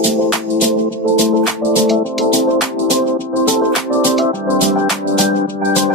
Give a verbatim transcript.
(no speech)